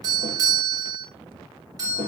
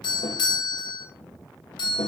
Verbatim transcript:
(no speech)